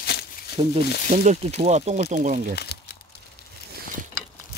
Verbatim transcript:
견들, 견들도 좋아, 동글동글한 게.